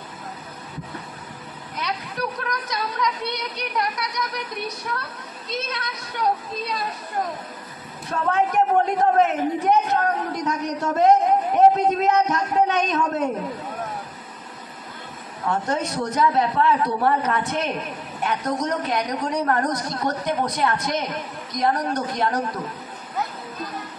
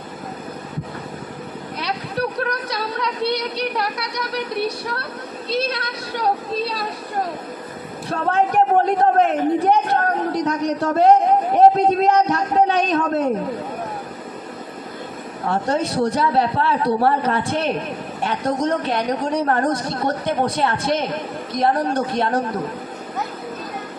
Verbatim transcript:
এক টুকরো চামড়া দিয়ে কি ঢাকা যাবে দৃশ্য? কি হাস্য, কি হাস্য। সবাইকে বলি তবে নিজের চরণ দুটি থাকলে তবে এ পৃথিবী আর ঢাকতে নাই হবে। অতই সোজা ব্যাপার তোমার কাছে এতগুলো জ্ঞানগুণী মানুষ কি করতে বসে আছে? কি আনন্দ, কি আনন্দ।